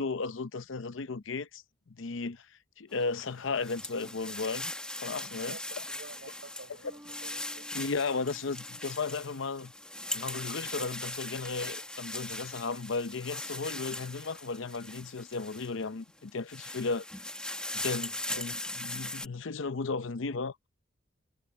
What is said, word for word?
also dass wenn Rodrigo geht, die äh, Saka eventuell holen wollen von Arsenal. Ja, aber das wird, das war jetzt einfach mal, mal so Gerüchte, dass wir generell an so Interesse haben, weil den jetzt zu holen würde keinen Sinn machen, weil die haben halt Vinicius, die haben Rodrigo, die haben, die haben viel zu viele, die haben, die haben viel zu eine gute Offensive.